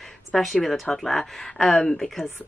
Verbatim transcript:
especially with a toddler, um, because